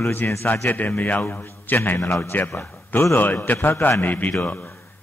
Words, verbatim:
Login Sajet de Miao, Jenna and Lao Jeba. Dodo, the Paka Nebido.